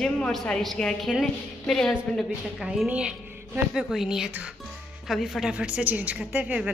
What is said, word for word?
Gym और सारिश गया खेलने। मेरे हस्बैंड अभी तक आए नहीं है, घर पे कोई नहीं है, तो अभी फटाफट से चेंज करते हैं फिर